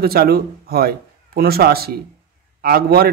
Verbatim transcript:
চালু হয় পনেরোশো আশি। আকবর